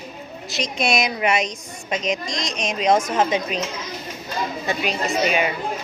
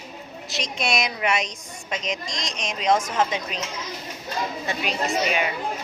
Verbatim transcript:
chicken, rice, spaghetti, and we also have the drink. The drink is there.